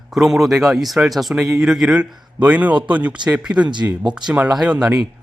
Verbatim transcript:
그러므로 내가 이스라엘 자손에게 이르기를 너희는 어떤 육체의 피든지 먹지 말라 하였나니